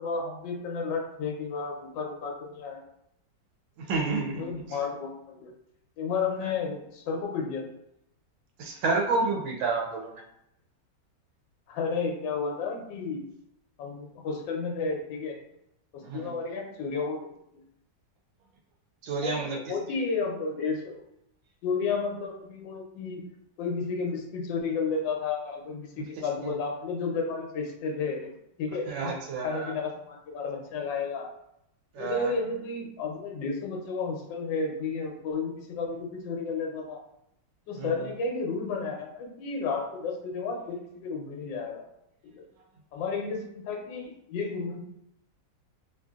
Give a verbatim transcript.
तो हम भी इतने लट थे कि वहाँ बुखार बुखार तो नहीं आया, कोई मार बहुत पड़ गया। एक बार हमने सर को पीट दिया। सर को क्यों पीटा आप लोगों ने? अरे क्या हुआ था कि हम हॉस्टल में थे, ठीक है, हॉस्टल में हमारे यहाँ चोरियां हो चोरियां मतलब होती है। अब देश चोरियां मतलब कि वो कि कोई किसी के बिस्किट चोरी कर लेता था, कोई किसी के साथ बादाम मतलब जो घर में बेचते थे, ठीक है, अच्छा खाने पीने का सामान के बारे में अच्छा खाएगा। तो ये कोई अपने डेढ़ सौ बच्चों का हॉस्टल है, ठीक है, कोई भी किसी का भी कुछ चोरी कर लेता था। तो सर ने क्या कि रूल बनाया कि रात को दस बजे बाद कोई किसी के रूम में नहीं जाएगा। हमारे केस था कि ये